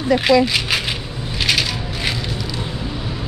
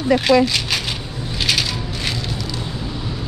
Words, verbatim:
después.